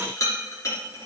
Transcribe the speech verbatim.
(no speech)